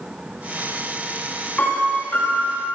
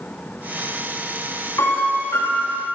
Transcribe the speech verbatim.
(no speech)